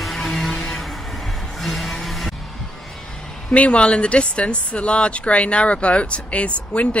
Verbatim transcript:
Meanwhile, in the distance, the large grey narrowboat is winding.